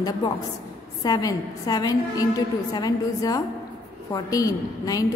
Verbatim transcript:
the box. seven. seven into two. seven twos are fourteen. nine